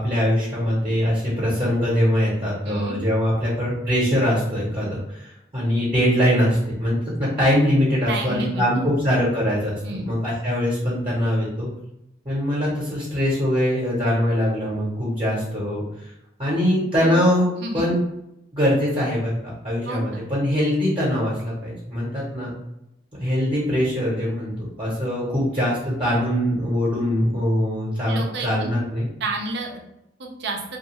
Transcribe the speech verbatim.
आपल्या आयुष्यामध्ये असे प्रसंग जेव्हा येतात अ, हं. जेव्हा आपल्याकडे प्रेशर असतं एखादं आणि डेडलाईन असते म्हणतात ना टाईम लिमिटेड असतो टाईम आणि काम लिमिट. खूप सारं करायचं असतं. हं. मग अशा वेळेस पण तणाव येतो आणि मला तसं स्ट्रेस वगैरे जाणवायला लागला मग खूप जास्त आणि तणाव हं, हं. पण गरजेचं आहे बरं का हो आयुष्यामध्ये. का? पण हेल्दी तणाव असला पाहिजे. म्हणतात ना हेल्दी प्रेशर जे म्हणतो असं खूप जास्त ताणून ओढून अ, चा लोकं एकदम चालणार नाही. ताणलं खूप जास्त